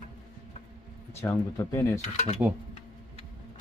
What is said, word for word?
제왕부터 빼내서 보고